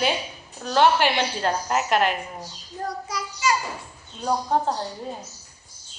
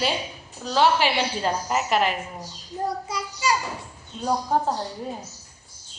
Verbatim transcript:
lock आहे म्हणते त्याला काय करायचं लोकाचा आहे